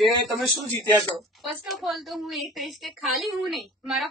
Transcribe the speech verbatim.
એ તમે શું જીત્યા છો? ફર્સ્ટ ઓફ ઓલ તો હું એ કહીશ કે ખાલી હું નહીં, મારા